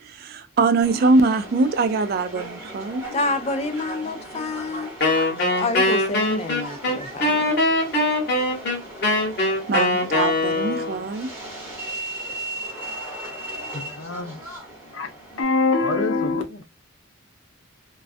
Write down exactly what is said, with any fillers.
آناهیتا و محمود اگر درباره میخواد. درباره من لطفاً آقای حسین نعمتی بفرمایید. محمود درباره میخواد. آرزو